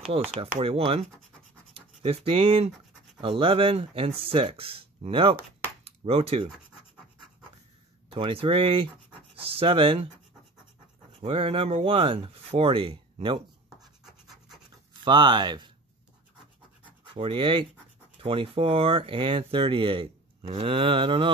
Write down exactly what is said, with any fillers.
Close. Got forty-one, fifteen, eleven, and six. Nope. Row two. twenty-three, seven. Where number one? forty. Nope. five. forty-eight, twenty-four, and thirty-eight. Uh, I don't know.